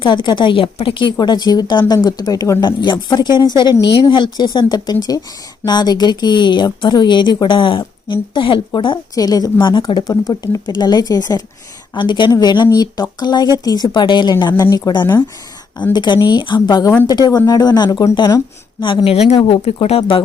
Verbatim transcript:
కాదు కదా, ఎప్పటికీ కూడా జీవితాంతం గుర్తుపెట్టుకుంటాను. ఎవరికైనా సరే నేను హెల్ప్ చేశాను తప్పించి నా దగ్గరికి ఎవ్వరూ ఏది కూడా ఇంత హెల్ప్ కూడా చేయలేదు. మన కడుపును పుట్టిన పిల్లలే చేశారు. అందుకని వీళ్ళని ఈ తొక్కలాగే తీసి పడేయాలండి అందరినీ కూడాను. అందుకని ఆ భగవంతుడే ఉన్నాడు అని అనుకుంటాను. నాకు నిజంగా ఓపిక కూడా